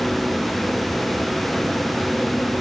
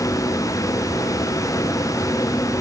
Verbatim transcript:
(no speech)